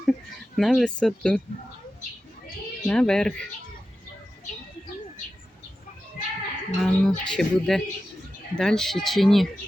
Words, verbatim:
на висоту, наверх. А ну, чи буде далі, чи ні.